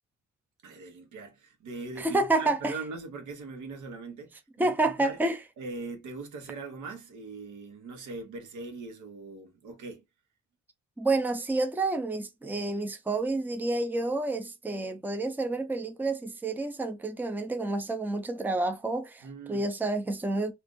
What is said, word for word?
Ay, de limpiar, de, de pintar, perdón, no sé por qué se me vino solamente. De pintar, eh, ¿te gusta hacer algo más? Eh, no sé, ver series o, o qué. Bueno, sí, otra de mis, eh, mis hobbies, diría yo, este, podría ser ver películas y series, aunque últimamente como he estado con mucho trabajo, tú Mm, ya sabes que estoy muy